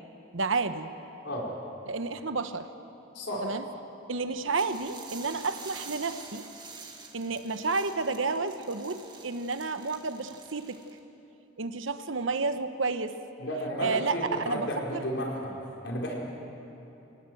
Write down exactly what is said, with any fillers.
ده عادي، آه. لإن إحنا بشر، صح. تمام؟ اللي مش عادي إن أنا أسمح لنفسي إن مشاعري تتجاوز حدود إن أنا مُعجب بشخصيتِك، أنتِ شخص مميز وكويس، لأ أنا آآ باحكي لأ، أنا أنا بافكّر باحكي أنا باحكي